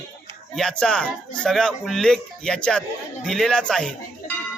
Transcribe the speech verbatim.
याचा सगळा उल्लेख याच्यात दिलेलाच आहे।